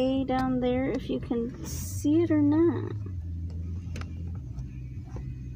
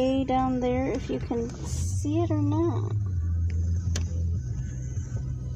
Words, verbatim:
Way down there, if you can see it or not.